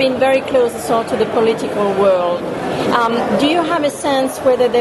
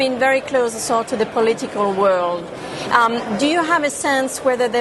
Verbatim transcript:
been very close also to the political world. Um, do you have a sense whether there